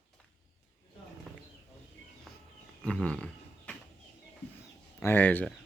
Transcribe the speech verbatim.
হুম এই যে